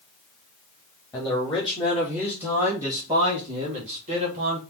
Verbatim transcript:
And the rich men of his time despised him and spit upon